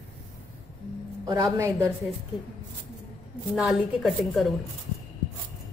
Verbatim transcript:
और अब मैं इधर से इसकी नाली की कटिंग करूंगी।